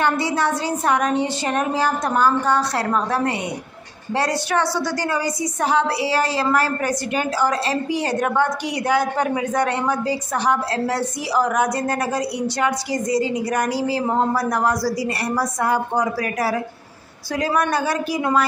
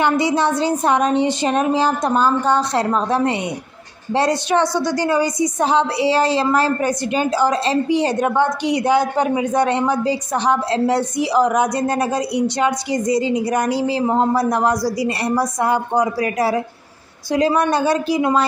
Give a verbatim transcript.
आमदीद नाज़रीन, सारा न्यूज़ चैनल में आप तमाम का खैर मक़दम है। बैरिस्टर असदुद्दीन ओवैसी साहब ए I am I am president और एम पी हैदराबाद की हिदायत पर मिर्ज़ा रहमत बेग साहब एम एल सी और राजेंद्र नगर इंचार्ज के ज़ेरी निगरानी में मोहम्मद नवाजुद्दीन अहमद साहब कॉरपोरेटर सुलेमान नगर की नुमाइंदगी